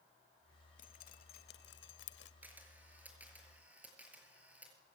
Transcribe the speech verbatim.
(no speech)